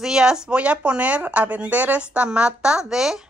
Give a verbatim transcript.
días voy a poner a vender esta mata de